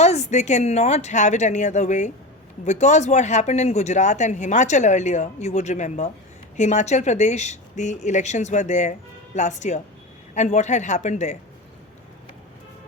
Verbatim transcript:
Because they cannot have it any other way. Because what happened in Gujarat and Himachal earlier, you would remember, Himachal Pradesh, the elections were there last year, and what had happened there?